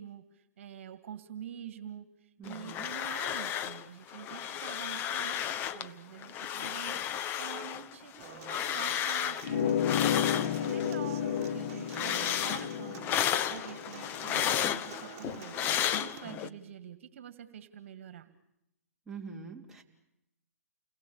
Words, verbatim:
eh, o consumismo, e Uhum. não é isso, né, a gente não tem que se programar para essas coisas, a gente tem que realmente pensar que é melhor do que a gente está passando, né, principalmente nesse momento que você falou. Como foi aquele dia ali? O que que você fez para melhorar? Uhum.